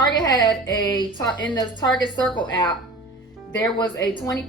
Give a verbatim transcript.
Target had a, in the Target Circle app, there was a twenty